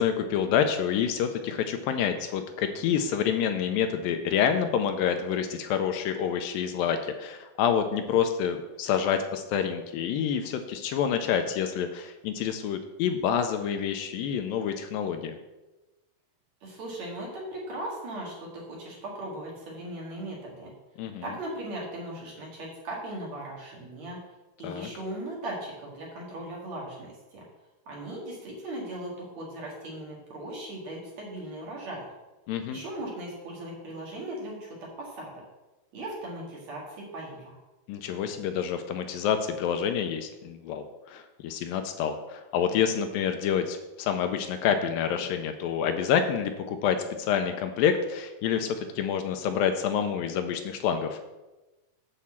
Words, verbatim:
Я купил дачу и все-таки хочу понять, вот какие современные методы реально помогают вырастить хорошие овощи и злаки, а вот не просто сажать по старинке. И все-таки с чего начать, если интересуют и базовые вещи, и новые технологии? Слушай, ну это прекрасно, что ты хочешь попробовать современные методы. Так, Угу, например, ты можешь начать с капельного орошения и еще так. умных датчиков для контроля влажности. Они действительно делают уход за растениями проще и дают стабильный урожай. Мгм. Еще можно использовать приложения для учета посадок и автоматизации полива. Ничего себе, даже автоматизации приложения есть. М, Вау, я сильно отстал. А вот если, например, делать самое обычное капельное орошение, то обязательно ли покупать специальный комплект или все-таки можно собрать самому из обычных шлангов?